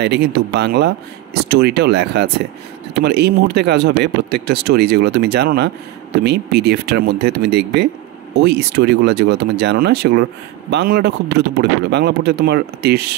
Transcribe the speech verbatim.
এটা কিন্তু বাংলা স্টোরিটাও লেখা আছে। তো তোমার এই মুহূর্তে কাজ হবে প্রত্যেকটা স্টোরি যেগুলো তুমি জানো না, তুমি পিডিএফটার মধ্যে তুমি দেখবে ওই স্টোরিগুলো যেগুলো তুমি জানো না সেগুলোর বাংলাটা খুব দ্রুত পড়ে ফেলবে। বাংলা পড়তে তোমার তিরিশ